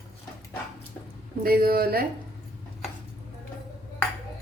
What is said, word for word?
ഇതുപോലെ